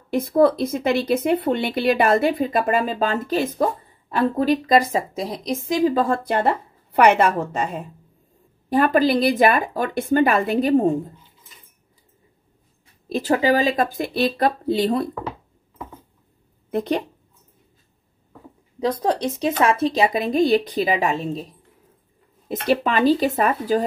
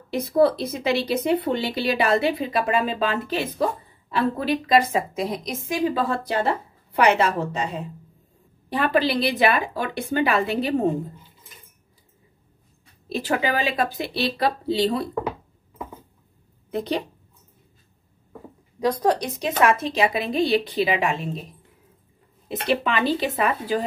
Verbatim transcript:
इसको इसी तरीके से फूलने के लिए डाल दें, फिर कपड़ा में बांध के इसको अंकुरित कर सकते हैं। इससे भी बहुत ज्यादा फायदा होता है। यहाँ पर लेंगे जार और इसमें डाल देंगे मूंग। ये छोटे वाले कप से एक कप ली हूं। देखिए दोस्तों, इसके साथ ही क्या करेंगे, ये खीरा डालेंगे। इसके पानी के साथ जो है